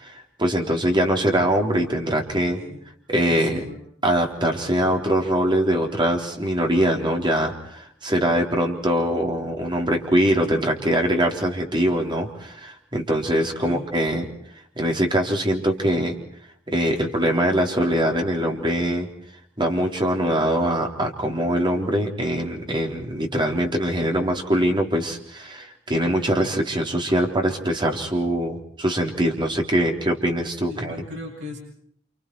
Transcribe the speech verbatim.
pues entonces ya no será hombre y tendrá que eh, adaptarse a otros roles de otras minorías, ¿no? Ya será de pronto un hombre queer o tendrá que agregarse adjetivos, ¿no? Entonces, como que en ese caso siento que eh, el problema de la soledad en el hombre va mucho anudado a, a cómo el hombre, en, en, literalmente en el género masculino, pues tiene mucha restricción social para expresar su, su sentir. No sé qué, qué opines tú, Kenny. Yo creo que es